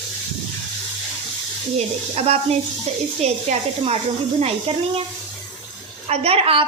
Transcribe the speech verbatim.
ये देखिए, अब आपने इस स्टेज पे आके टमाटरों की भुनाई करनी है। अगर आप